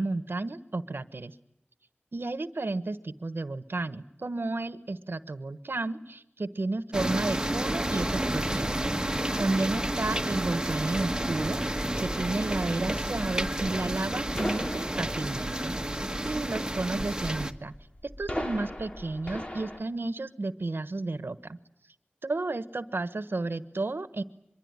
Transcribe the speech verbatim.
montañas o cráteres. Y hay diferentes tipos de volcanes, como el estratovolcán, que tiene forma de cono y es explosivo. También está el volcán minúsculo, que tiene laderas suaves y la lava fluye fácilmente. Y los conos de ceniza. Estos son más pequeños y están hechos de pedazos de roca. Todo esto pasa sobre todo en